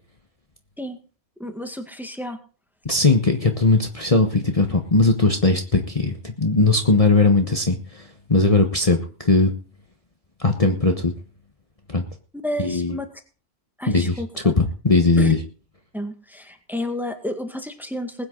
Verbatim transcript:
Sim, hum, superficial. Sim, que, que é tudo muito superficial. Eu fico tipo, "Epá, mas eu estou a estudar isto para quê?" Tipo, no secundário era muito assim. Mas agora eu percebo que há tempo para tudo. Pronto. Mas E uma. ques- Ai, diz, diz, desculpa. desculpa. Diz, diz, diz. Não. Ela. Vocês precisam de